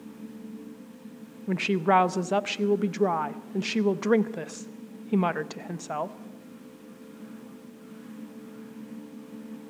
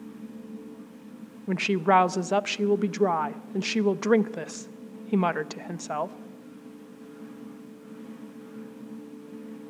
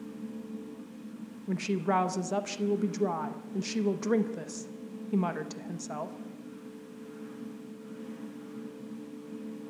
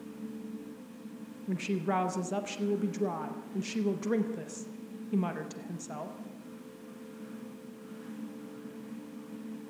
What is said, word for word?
When she rouses up, she will be dry, and she will drink this, he muttered to himself.